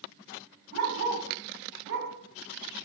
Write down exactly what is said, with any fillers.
(no speech)